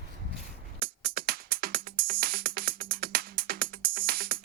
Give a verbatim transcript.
(no speech)